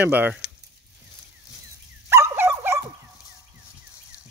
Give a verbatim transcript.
Bar.